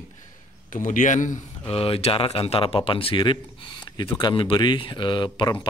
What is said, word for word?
Kemudian eh, jarak antara papan sirip itu kami beri eh, per empat